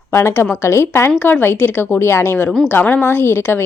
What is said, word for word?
வணக்க மக்களே, pan card வைத்திருக்கக்கூடிய அனைவரும் கவனமாக இருக்க வேண்டும்.